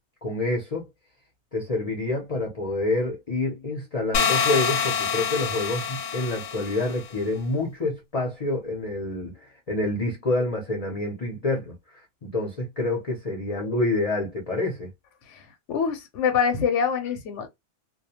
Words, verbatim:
Con eso te serviría para poder ir instalando juegos, porque creo que los juegos en la actualidad requieren mucho espacio en el, en el disco de almacenamiento interno. Entonces creo que sería lo ideal, ¿te parece? Uf, me parecería buenísimo.